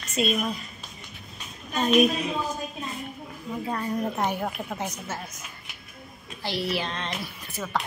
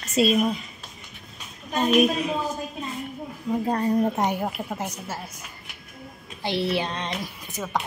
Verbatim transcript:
Kasi mag ay mag-ano na tayo, akit na tayo sa taas. Ayan, kasi